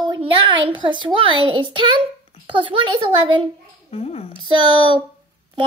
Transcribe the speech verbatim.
nine plus one is ten, plus one is eleven. Mm. So